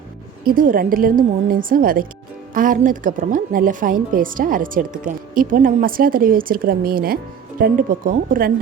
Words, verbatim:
இது ஒரு ரெண்டுலேருந்து மூணு நிமிஷம் வதக்கி ஆறுனதுக்கப்புறமா நல்ல ஃபைன் பேஸ்ட்டாக அரைச்சி எடுத்துக்கேன். இப்போ நம்ம மசாலா தடவி வச்சுருக்கிற மீனை ரெண்டு பக்கம் ஒரு ரெண்டு